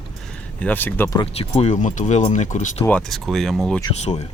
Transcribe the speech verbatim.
Я завжди практикую мотовилом не користуватись, коли я молочу сою.